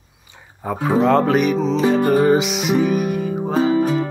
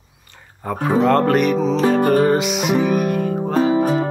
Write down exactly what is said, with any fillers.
I'll probably never see